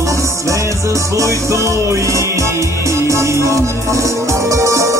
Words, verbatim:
sve za svoj to ime.